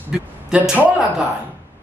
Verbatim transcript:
The taller guy